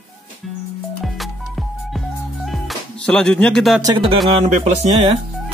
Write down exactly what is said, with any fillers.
Selanjutnya kita cek tegangan B plusnya ya.